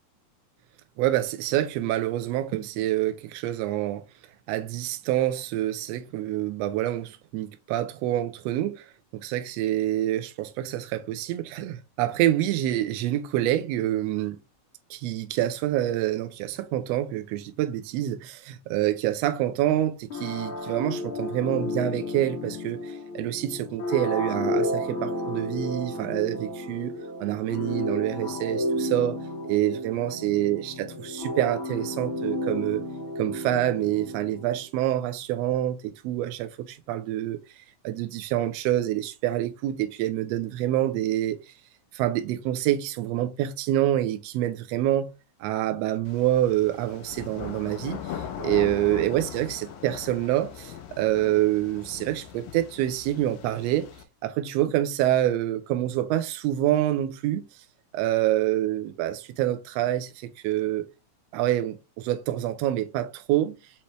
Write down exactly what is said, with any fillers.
Ouais, bah, c'est c'est vrai que malheureusement, comme c'est, heu, quelque chose en à distance, heu, c'est vrai que, euh, bah, voilà, on se communique pas trop entre nous. Donc c'est vrai que c'est je pense pas que ça serait possible. Après oui, j'ai j'ai une collègue, hem, qui qui a soi heu, non, qui a cinquante ans, que que je dis pas de bêtises, heu, qui a cinquante ans et qui qui vraiment je m'entends vraiment bien avec elle parce qu'elle aussi de ce côté, elle a eu un un sacré parcours de vie. Enfin, elle a vécu en Arménie, dans le R S S, tout ça et vraiment c'est je la trouve super intéressante, heu, comme, heu, comme femme et enfin, elle est vachement rassurante et tout. À chaque fois que je lui parle de, bah, de différentes choses, elle est super à l'écoute et puis elle me donne vraiment des enfin des des conseils qui sont vraiment pertinents et qui m'aident vraiment à, bah, moi, heu, avancer dans dans ma vie et heu et ouais, c'est vrai que cette personne-là, heu, c'est vrai que je pourrais peut-être essayer de lui en parler. Après, tu vois, comme ça, heu, comme on se voit pas souvent non plus, heu, bah, suite à notre travail, ça fait que, ah ouais, on on se voit de temps en temps, mais pas trop